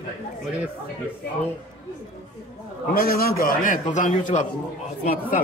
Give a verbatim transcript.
これです。おこの間なんかね、登山 YouTuber 集まってさ、